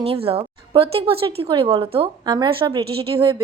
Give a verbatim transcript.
Mini blog. প্রত্যেক বছর কি করি বলো তো, আমরা সব রেডি সেডি হয়ে